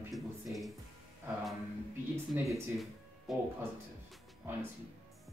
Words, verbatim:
people say, um, be it negative or positive, honestly.